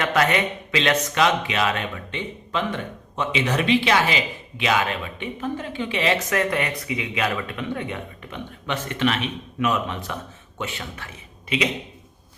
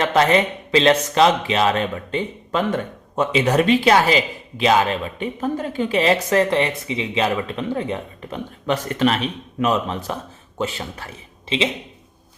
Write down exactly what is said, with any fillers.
जाता है प्लस का ग्यारह बट्टे पंद्रह, और इधर भी क्या है ग्यारह बट्टे पंद्रह, क्योंकि x है तो x की जगह ग्यारह बट्टे पंद्रह, ग्यारह बट्टे पंद्रह। बस इतना ही नॉर्मल सा क्वेश्चन था ये, ठीक है।